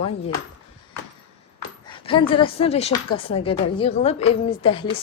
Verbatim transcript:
yer. Pəncərəsinin reşotkasına qədər yığılıb, evimiz dəhliz